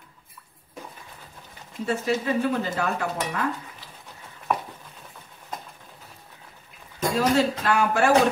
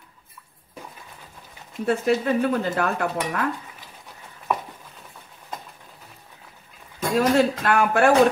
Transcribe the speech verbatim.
இந்த ஸ்டேஜ்ல இன்னும் கொஞ்சம் டால்டா போடலாம். இது வந்து நான் பிறகு ஒரு